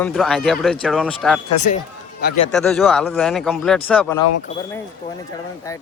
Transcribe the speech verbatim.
મિત્રો અહીંથી આપણે ચડવાનું સ્ટાર્ટ થશે. બાકી અત્યારે તો જો હાલત એને કમ્પ્લીટ છે, પણ હવે ખબર નહીં કોઈને ચડવાનું ટાઈટ